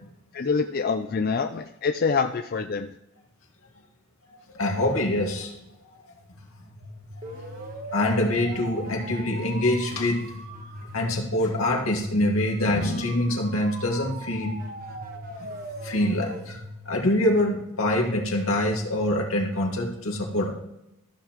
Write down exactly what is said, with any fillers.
Fidelity of vinyl, it's a hobby for them. A hobby, yes, and a way to actively engage with and support artists in a way that streaming sometimes doesn't feel feel like. Uh, do you ever buy merchandise or attend concerts to support